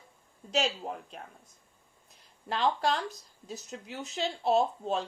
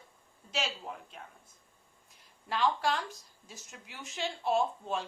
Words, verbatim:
dead volcanoes. Now comes distribution of volcanoes.